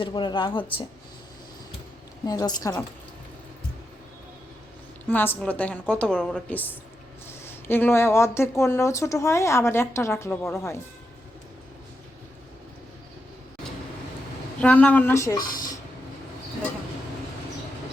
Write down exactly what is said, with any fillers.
এর উপরে রাগ হচ্ছে, মেজাজ খারাপ। মাছগুলো দেখেন কত বড় বড় পিস, এগুলো অর্ধেক করলেও ছোট হয়, আবার একটা রাখলেও বড় হয়। রান্না বান্না শেষ, দেখেন